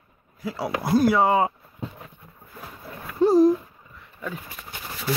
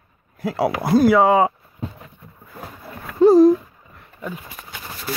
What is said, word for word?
Allah'ım ya. Hadi.